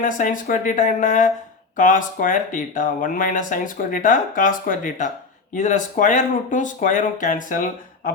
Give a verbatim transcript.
minus sin square theta என்ன cos square theta one minus sin square theta cos square theta இதில் square ரூட்டும் ஸ்கொயரும் cancel